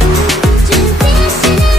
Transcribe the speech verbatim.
(no speech)